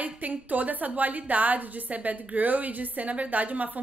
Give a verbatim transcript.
tem toda essa dualidade de ser bad girl e de ser, na verdade, uma